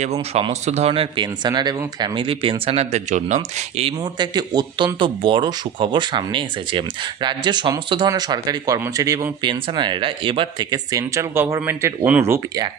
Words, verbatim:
এবং সমস্ত ধরনের পেনশনার এবং ফ্যামিলি পেনশনারদের জন্য এই মুহূর্তে একটি অত্যন্ত বড় সুখবর সামনে এসেছে। রাজ্যের সমস্ত ধরনের সরকারি কর্মচারী এবং পেনশনারেরা এবার থেকে সেন্ট্রাল গভর্নমেন্টের অনুরূপ এক